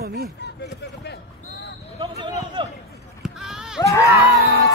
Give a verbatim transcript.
Mami.